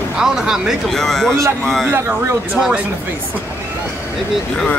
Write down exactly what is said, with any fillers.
I don't know how to make them. Boy, you look like, you like a real Taurus in the face. Maybe.